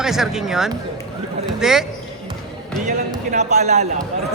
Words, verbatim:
Kay Sir King yun? Hindi. Hindi niya lang pinapaalala.